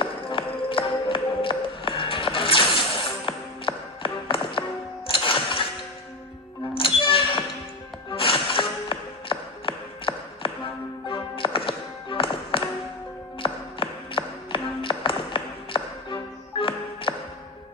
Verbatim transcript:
(no speech)